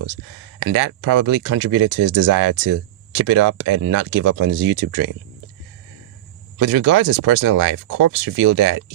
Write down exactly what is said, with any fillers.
And that probably contributed to his desire to keep it up and not give up on his YouTube dream. With regards to his personal life, Corpse revealed that